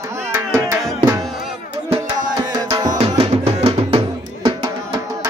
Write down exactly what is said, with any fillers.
(no speech)